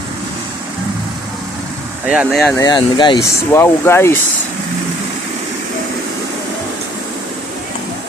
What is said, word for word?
Ayan, ayan, ayan guys. Wow guys.